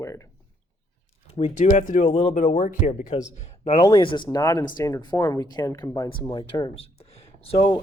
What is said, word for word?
squared. We do have to do a little bit of work here because not only is this not in standard form, we can combine some like terms. So